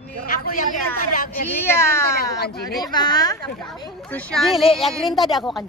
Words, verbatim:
Ako yung green tadi ako. Iya. Di ba? So, Gili, yung green tadi ako kan.